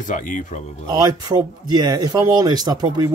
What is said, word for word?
Is that you, probably? I prob yeah, if I'm honest, I probably